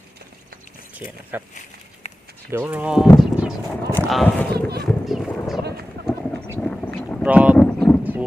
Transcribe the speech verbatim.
โอเคนะครับเดี๋ยวรออ่ารอ